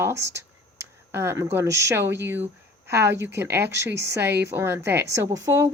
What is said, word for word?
cost. Um, I'm going to show you how you can actually save on that. So before